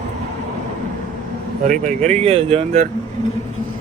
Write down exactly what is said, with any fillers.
હરીભાઈ કરી ગયા છે અંદર.